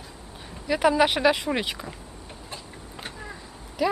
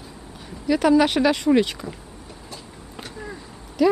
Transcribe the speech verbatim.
Где там наша Дашулечка?